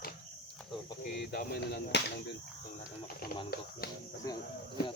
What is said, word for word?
So pakidamay na lang, lang din kung lahat ng makasamahan ko. Kasi, kasi